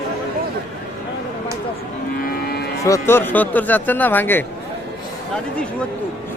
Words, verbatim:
সত্তর সত্তর চাচ্ছেন না ভাঙ্গে?